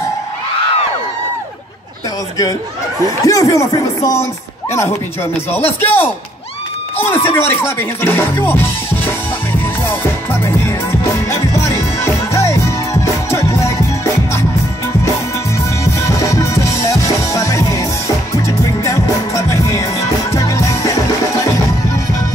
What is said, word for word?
That was good. Here are a few of my favorite songs, and I hope you enjoy them as well. Let's go! I want to see everybody clap your hands on the beat. Come on. Clap your hands, y'all. Clap your hands. Everybody. Hey. Turn your leg. Ah. Turn your left. Clap your hands. Put your drink down. Clap your hands. Turn your leg down. Clap your hands.